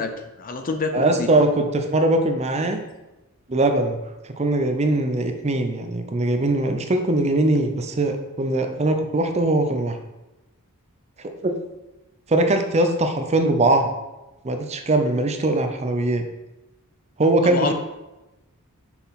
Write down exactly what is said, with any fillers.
على طول بياكل يا فسيخ. اسطى كنت في مرة باكل معاه بلبن، فكنا جايبين اتنين، يعني كنا جايبين مش فاكر كنا جايبين ايه، بس كنا انا كنت واحدة وهو كان واحدة. فانا اكلت يا اسطى حرفيا ربعها، ما قدرتش اكمل، ماليش تقل على الحلويات. هو ما كان هو